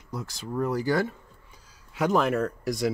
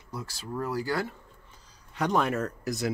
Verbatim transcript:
Looks really good. Headliner is in